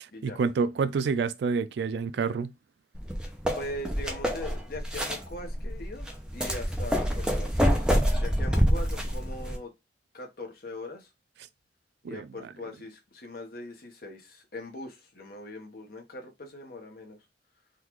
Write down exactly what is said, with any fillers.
y ¿Y ya. cuánto, cuánto se gasta de aquí a allá en carro? Pues digamos de, de aquí a Mocoa es que he ido y hasta Puerto. De aquí a Mocoa son como catorce horas y Jue a Puerto madre. Asís sí más de dieciséis. En bus, yo me voy en bus, no en carro pues se demora menos.